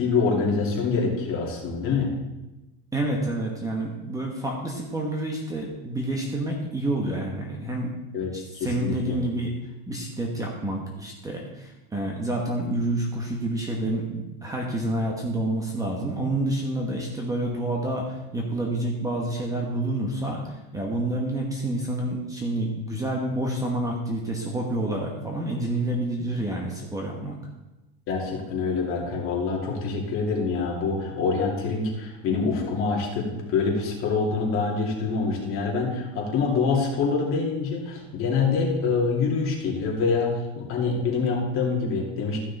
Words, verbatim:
bir organizasyon gerekiyor aslında, değil mi? Evet, evet. Yani böyle farklı sporları işte birleştirmek iyi oluyor yani. Hem Evet, senin dediğin kesinlikle. gibi bisiklet yapmak işte e, zaten yürüyüş, koşu gibi şeylerin herkesin hayatında olması lazım. Onun dışında da işte böyle doğada yapılabilecek bazı şeyler bulunursa ya bunların hepsi insanın şeyini güzel bir boş zaman aktivitesi, hobi olarak falan edinilebilir yani spor yapmak. Gerçekten öyle Berkay. Vallahi çok teşekkür ederim ya. Bu oryanteering benim ufkumu açtı. Böyle bir spor olduğunu daha önce hiç duymamıştım. Yani ben aklıma doğal sporları deyince genelde e, yürüyüş geliyor veya hani benim yaptığım gibi demiştim